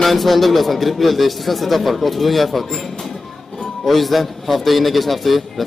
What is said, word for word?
Aynı salonda bile olsan girip bile değiştirsen setup farklı, oturduğun yer farklı. O yüzden haftayı yine geçen haftayı